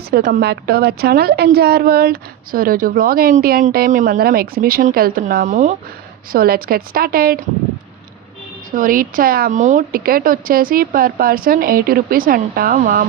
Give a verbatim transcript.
Welcome back to our channel enjoy world. So ఈరోజు vlog ఏంటి అంటే మేమందరం ఎగ్జిబిషన్కి వెళ్తున్నాము. So let's get started. So reach అయ్యాము. టికెట్ వచ్చేసి పర్ పర్సన్ ఎయిటీ రూపీస్ అంట.